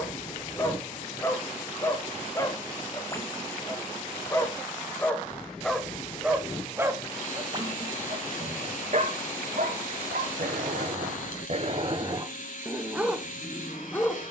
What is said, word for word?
(no speech)